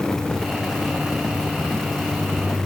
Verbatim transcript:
(no speech)